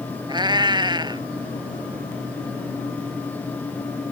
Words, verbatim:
(no speech)